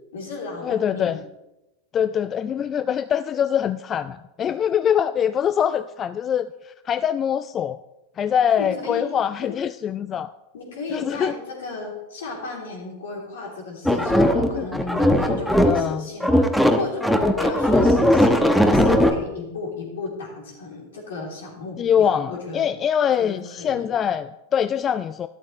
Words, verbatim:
你是老，对对对，对对对，没有没有，但是就是很惨啊，哎，没有没有没有，也不是说很惨，就是还在摸索，还在规划，还在寻找。你可以在这个下半年规划这个事情，有可能慢慢就会实现，或者就可以一步一步达成这个小目标。希望，因为因为现在对，就像你说。